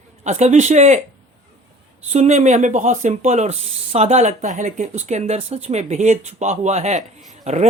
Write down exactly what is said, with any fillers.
आज का विषय सुनने में हमें बहुत सिंपल और सादा लगता है, लेकिन उसके अंदर सच में भेद छुपा हुआ है।